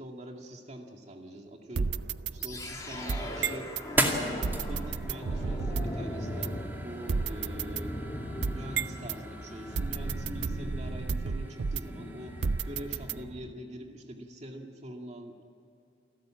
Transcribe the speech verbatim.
onlara bir sistem tasarlayacağız. Atıyorum işte o sistemde işte teknik mühendis olsun bir tanesi de bu mühendis tarzında bir şey olsun. Mühendisin bilgisayarında herhangi bir sorun çıktığı zaman o görev şablonu yerine girip işte bilgisayarın sorunlarını